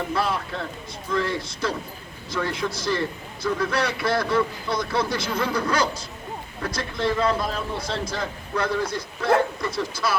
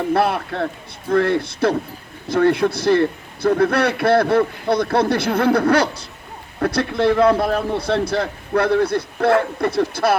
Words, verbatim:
marker spray stuff, so you should see it. So be very careful of the conditions underfoot, particularly around Ballyelmore Centre where there is this bit of tar.